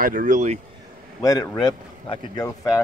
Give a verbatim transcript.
I had to really let it rip. I could go fast.